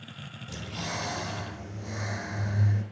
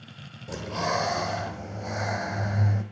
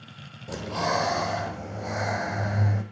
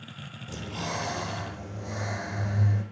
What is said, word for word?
(no speech)